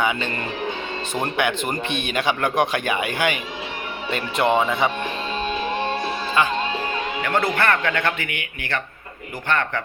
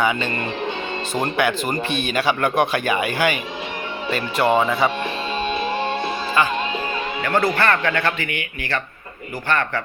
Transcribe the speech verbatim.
หนึ่งศูนย์แปดศูนย์ พี นะครับแล้วก็ขยายให้เต็มจอนะครับอ่ะเดี๋ยวมาดูภาพกันนะครับทีนี้นี่ครับดูภาพครับ